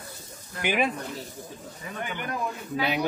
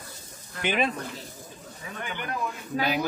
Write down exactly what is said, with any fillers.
फिर मैंगो